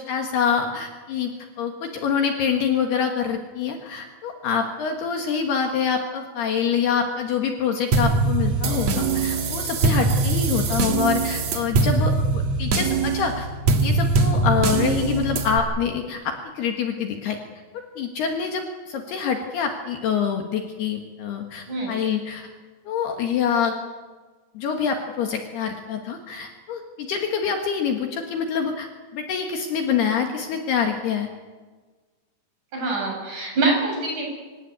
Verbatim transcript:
ऐसा कि अ, कुछ उन्होंने पेंटिंग वगैरह कर रखी है। तो आपका तो सही बात है, आपका फ़ाइल या आपका जो भी प्रोजेक्ट आपको मिलता होगा, वो सबसे हट के ही होता होगा। और अ, जब टीचर्स अच्छा, ये सब तो अ, रही कि मतलब आपने आपकी क्रिएटिविटी दिखाई। तो टीचर ने जब सबसे हट के आपकी अ, देखी अ, फ़ाइल, तो या जो भी आपने प्रोजेक्ट तैयार किया था, तो टीचर ने कभी आपसे ये नहीं पूछा कि मतलब बेटा ये किसने बनाया है, किसने तैयार किया है? हाँ, मैं पूछती थी।